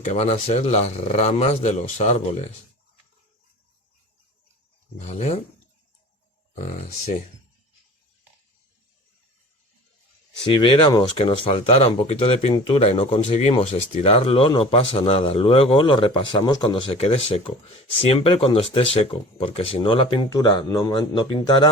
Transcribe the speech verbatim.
que van a ser las ramas de los árboles. ¿Vale? Así. Si viéramos que nos faltara un poquito de pintura y no conseguimos estirarlo, no pasa nada. Luego lo repasamos cuando se quede seco. Siempre cuando esté seco, porque si no la pintura no, no pintará.